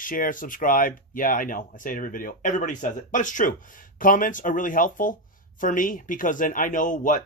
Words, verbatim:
share, subscribe. Yeah, I know. I say it in every video. Everybody says it, but it's true. Comments are really helpful for me because then I know what